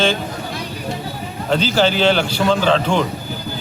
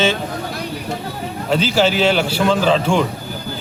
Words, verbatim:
अधिकारी आहे लक्ष्मण राठोड